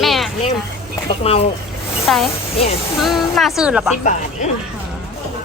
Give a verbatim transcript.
แม่เนี่ยบักเมาใช่เนี่ยน่าซื้อหรอปะสิบบาท